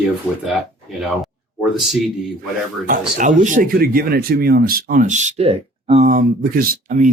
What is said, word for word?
give with that, you know, or the C D, whatever it is. I, I wish they could have given it to me on a, on a stick, um, because, I mean,